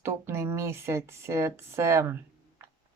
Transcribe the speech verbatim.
наступний місяць це